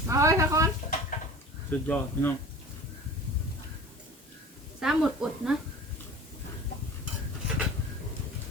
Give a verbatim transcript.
มาเฮ้ยทุกคนสุดยอดพี่น้องสามหมดอดนะ